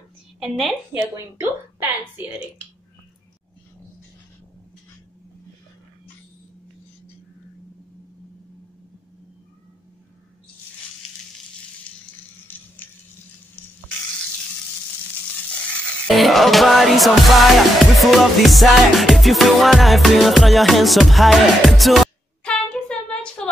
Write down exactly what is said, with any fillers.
and then you are going to pan sear it. Our body's on fire, we're full of desire. If you feel what I feel, throw your hands up higher.